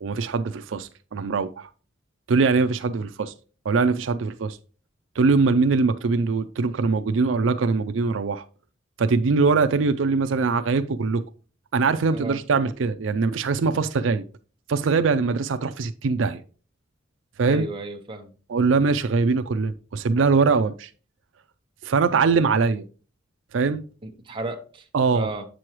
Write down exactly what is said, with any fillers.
ومفيش حد في الفصل انا مروح. تقول لي يعني ايه مفيش حد في الفصل؟ اقول لها يعني مفيش حد في الفصل. تقول لي امال مين اللي مكتوبين دول؟ قلت لهم كانوا موجودين، اقول لها كانوا موجودين وروحوا. فتديني الورقه تاني وتقول لي مثلا انا هغيبكم كلكم. انا عارف انها ما تقدرش اه. تعمل كده، يعني مفيش حاجه اسمها فصل غايب. فصل غايب يعني المدرسه هتروح في ستين داهيه، فاهم؟ ايوه ايوه فاهم. اقول لها ماشي غايبين كلنا، واسيب لها الورقه وامشي. فانا اتعلم عليا، فاهم؟ انت اتحرقت. اه. اه.